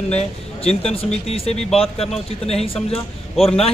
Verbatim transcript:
ने चिंतन समिति से भी बात करना उचित नहीं समझा और ना